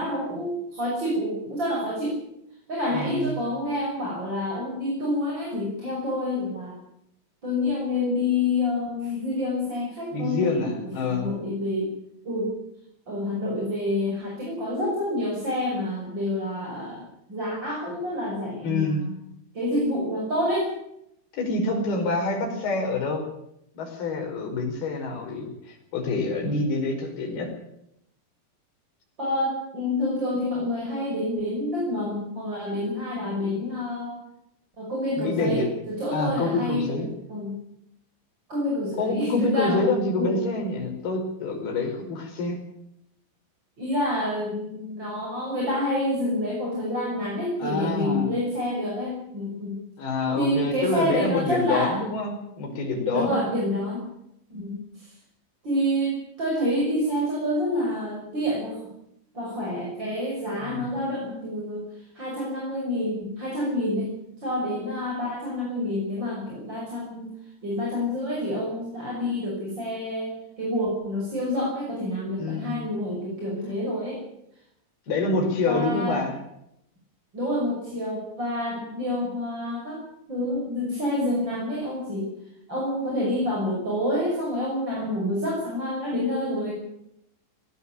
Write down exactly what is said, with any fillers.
khó chịu, cũng rất là khó chịu. Với cả nãy tôi Ừm. có nghe ông bảo là ông đi tour ấy, thì theo tôi thì là tôi nghĩ ông nên đi ờ, riêng xe khách Đi thôi, riêng bởi à? vì Hà Ờ. Nội về ừ, ở Hà Nội về Hà Tĩnh có rất rất nhiều xe mà đều là giá cũng rất là rẻ Ừm. mà cái dịch vụ nó tốt ấy. Thế thì thông thường bà hay bắt xe ở đâu? Bắt xe ở bến xe nào để có thể ờ, đi đến đấy thuận tiện nhất? Ờ, ừ, thường thường thì mọi người hay đến bến nước ngầm hoặc là bến thứ hai là bến ờ, ờ, công viên Mỹ Cầu Đình à? Giấy. Từ chỗ À, tôi là công viên Cầu hay Giấy. ừ, công viên Cầu Ô, Giấy công viên thực Cầu Giấy ra làm gì có bến ừ, xe nhỉ? Tôi tưởng ở đấy không có xe. ý là nó người ta hay dừng đấy một thời gian ngắn ấy thì để mình À, lên xe được ấy. Ừ, ừ. à ok, Thì cái tức là xe đấy là đấy một nó rất điểm đón là đúng không? Một cái điểm đúng đón. rồi điểm đó. Ừ. Thì tôi thấy đi xe cho tôi rất là tiện và kh- và khỏe, cái giá Ừ. nó dao động từ hai trăm năm mươi nghìn hai trăm nghìn đấy cho đến uh, ba trăm năm mươi nghìn, nếu mà kiểu ba trăm đến ba trăm rưỡi thì ông đã đi được cái xe, cái buồng nó siêu rộng ấy, có thể nằm được tận hai Ừ. người kiểu kiểu thế rồi ấy. Đấy là một chiều đúng không Và bà? đúng rồi, một chiều và điều hòa các thứ, dừng xe giường nằm ấy, ông chỉ ông có thể đi vào buổi tối xong rồi ông nằm ngủ một giấc sáng mai ông đã đến nơi rồi.